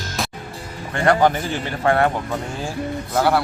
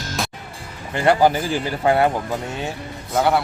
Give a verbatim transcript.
โอเคครับตอนนี้ก็ยืนมิดไฟนะครับผมตอนนี้เราก็ทำ